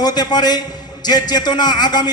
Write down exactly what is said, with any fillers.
হতে পারে যে চেতনা আগামী